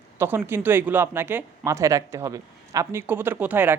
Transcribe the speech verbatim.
তখন কিন্তু এইগুলো আপনাকে মাথায় রাখতে হবে। আপনি কবুতর কোথায় রাখ